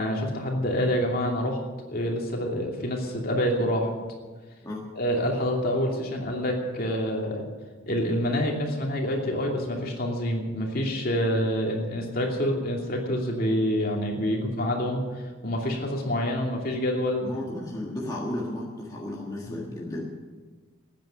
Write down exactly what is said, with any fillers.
أنا شُفت حد قال يا جماعة أنا رُحت آآ لسه د في ناس اتقبلت وراحت، آه. آآ قال حضرت أول session قال لك ال المناهج نفس مناهج آي تي آي بس ما فيش تنظيم، ما فيش in instructor instructors بي يعني بييجوا في ميعادهم، وما فيش حصص معيّنة وما فيش جدول. الموضوع عشان دفعة أولى طبعًا، دفعة أولى هم ناس قليلين جدًا.